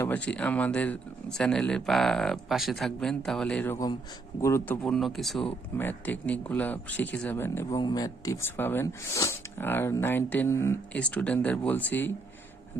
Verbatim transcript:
পাশাপাশি আমাদের চ্যানেলের পাশে থাকবেন, তাহলে এরকম গুরুত্বপূর্ণ কিছু ম্যাথ টেকনিকগুলো শিখে যাবেন এবং ম্যাথ টিপস পাবেন। আর নাইন টেন স্টুডেন্টদের বলছি